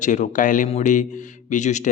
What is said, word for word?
પછી રોકાયેલી મૂડી, બીજું સ્ટેપ